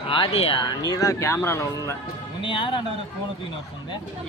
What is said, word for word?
ஆதியா நீ தான் கேமரால உள்ள. உன்னை யார் ஆண்டவர போன் தூக்கி வச்சிருந்த?